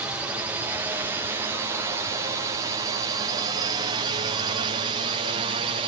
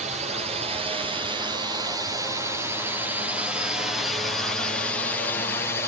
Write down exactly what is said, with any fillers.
(no speech)